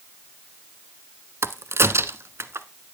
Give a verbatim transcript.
(no speech)